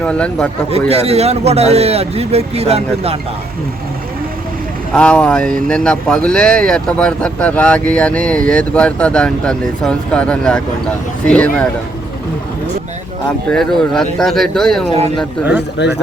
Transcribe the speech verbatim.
వాళ్ళని పట్టుకుపోయారు. నిన్న పగులే ఎట్ట పడతా రాగి అని ఏది పడుతుంది అంటుంది సంస్కారం లేకుండా సీఎం మేడం. ఆ పేరు రత్నారెడ్డి ఏమో ఉన్నట్టు.